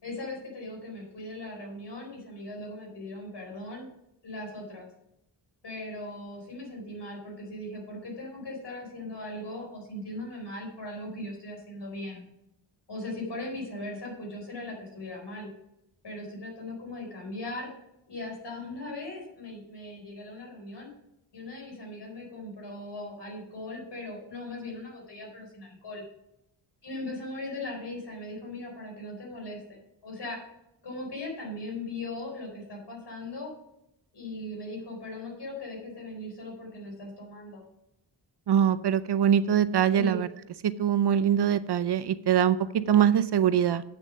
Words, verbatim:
Esa vez que te digo que me fui de la reunión, mis amigas luego me pidieron perdón, las otras. Pero sí me sentí mal porque sí dije, ¿por qué tengo que estar haciendo algo o sintiéndome mal por algo que yo estoy haciendo bien? O sea, si fuera viceversa, pues yo sería la que estuviera mal. Pero estoy tratando como de cambiar y hasta una vez me, me llegué a una reunión y una de mis amigas me compró alcohol, pero no, más bien una botella, pero sin alcohol. Y me empezó a morir de la risa y me dijo, mira, para que no te moleste. O sea, como que ella también vio lo que está pasando y me dijo, pero no quiero que dejes de venir solo porque no estás tomando. Oh, pero qué bonito detalle, la Sí. verdad que sí tuvo un muy lindo detalle y te da un poquito más de seguridad.